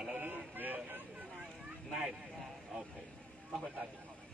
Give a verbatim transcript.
ឥឡូវនេះវាណែតអូខេបោះបតា